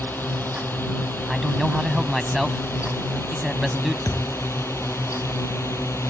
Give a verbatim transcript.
"I don't know how to help myself," he said resolutely.